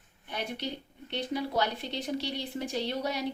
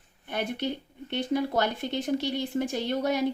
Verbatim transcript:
educational qualification के लिए इसमें चाहिए होगा, यानी